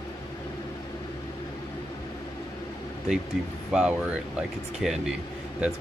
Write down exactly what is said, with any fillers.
They devour it like it's candy. That's